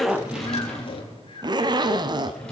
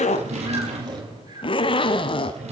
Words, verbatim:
(no speech)